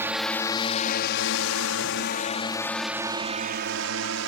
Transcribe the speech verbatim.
(no speech)